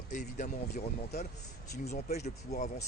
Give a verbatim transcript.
évidemment environnementales qui nous empêchent de pouvoir avancer.